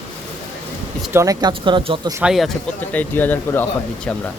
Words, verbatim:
স্টোনে কাজ করা যত শাড়ি আছে প্রত্যেকটাই দুই হাজার করে অফার দিচ্ছি আমরা।